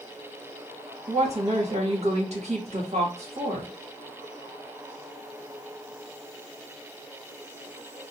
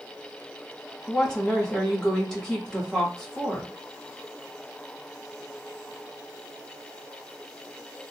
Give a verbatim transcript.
What on earth are you going to keep the fox for?